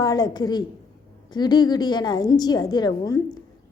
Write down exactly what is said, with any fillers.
பாலகிரி கிடுகிடு என அஞ்சி அதிரவும்